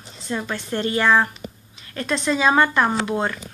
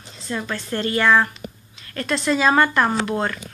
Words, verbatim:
Entonces, pues sería, este se llama tambor.